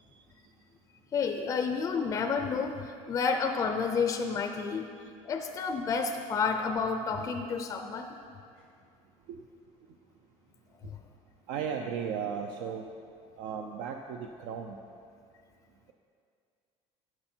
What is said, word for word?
Hey, uh, you never know where a conversation might lead. It's the best part about talking to someone. I agree. Uh, so, um, back to the crown.